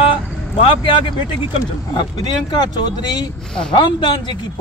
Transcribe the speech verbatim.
बाप के आगे बेटे की कम चलती है। प्रियंका चौधरी रामदान जी की